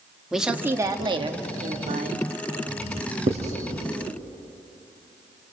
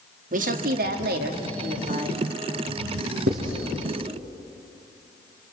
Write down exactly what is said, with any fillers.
We shall see that later in time.